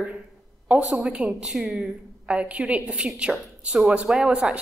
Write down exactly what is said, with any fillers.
also looking to uh, curate the future. So as well as actually